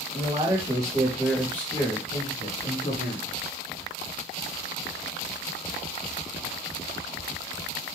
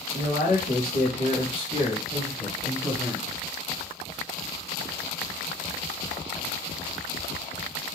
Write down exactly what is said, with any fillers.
In the latter case, they appear obscure, incoherent.